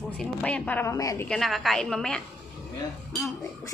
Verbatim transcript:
Ubusin mo pa yan para mamaya. Hindi ka nakakain mamaya. Yeah. Mm.